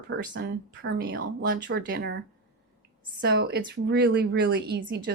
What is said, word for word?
person per meal, lunch or dinner. So it's really, really easy just